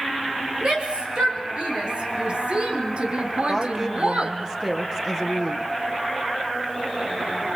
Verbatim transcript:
Mister Venus, you seem to be pointing north. Hysterics as a rule.